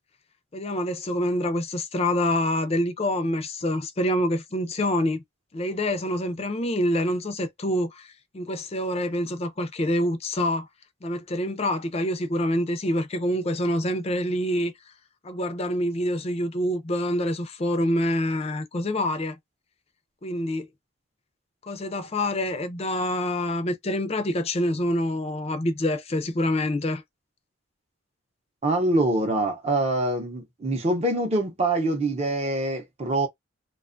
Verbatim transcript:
Vediamo adesso come andrà questa strada dell'e-commerce, speriamo che funzioni. Le idee sono sempre a mille, non so se tu in queste ore hai pensato a qualche ideuzza da mettere in pratica, io sicuramente sì, perché comunque sono sempre lì a guardarmi video su YouTube, andare su forum e cose varie. Quindi cose da fare e da mettere in pratica ce ne sono a bizzeffe, sicuramente. Allora, ehm, mi sono venute un paio di idee pro